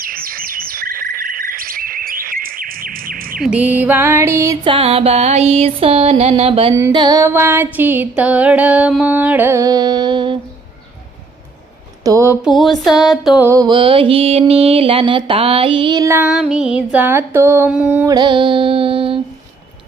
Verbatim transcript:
दिवाळीचा बाई सण बंधवाची तळमळ, तो पुसतो वहिनीला न ताईला मी जातो मूळ.